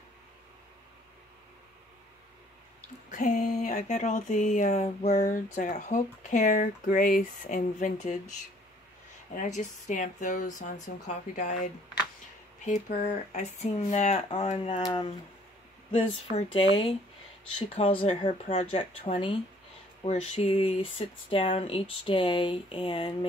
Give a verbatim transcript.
Okay, I got all the uh, words. I got hope, care, grace, and vintage. And I just stamped those on some coffee dyed paper. I seen that on um, Liz for Day. She calls it her Project twenty, where she sits down each day and makes